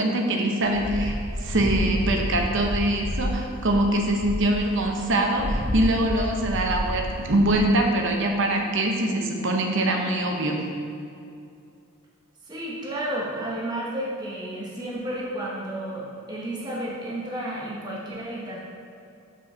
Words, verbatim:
que Elizabeth se percató de eso, como que se sintió avergonzado y luego luego se da la vuelta, pero ya para qué si se supone que era muy obvio. Sí, claro, además de que siempre cuando Elizabeth entra en cualquier habitación,